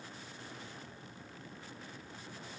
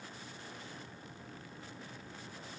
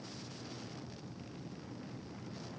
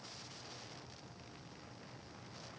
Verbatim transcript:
(no speech)